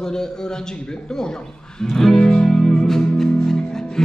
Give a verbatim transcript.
Böyle öğrenci gibi, değil mi hocam?